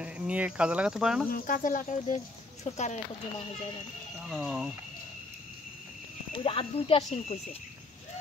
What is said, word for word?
নিয়ে কাজে লাগাতে পারে না? কাজে লাগায় ওদের সরকারের এখন জমা হয়ে যায়। ওই আর দুইটা সিং কইছে।